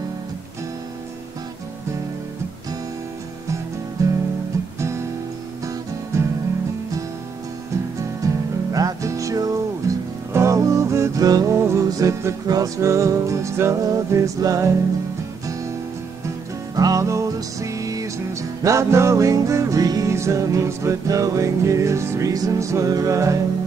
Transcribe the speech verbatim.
Like the chose over those at the crossroads of his life, to follow the seasons, not knowing the reasons, but knowing his reasons were right.